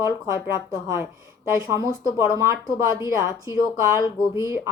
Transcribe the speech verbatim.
ফল ক্ষয়প্রাপ্ত হয়। তাই সমস্ত পরমার্থবাদীরা চিরকাল গভীর